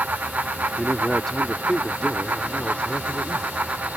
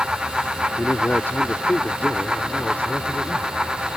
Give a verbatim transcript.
You never had time to think of dinner, and now it's half an hour.